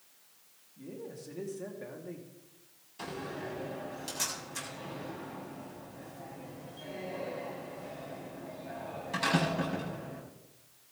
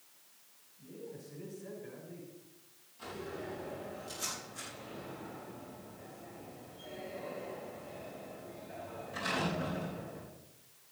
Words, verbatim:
Yes, it is set badly.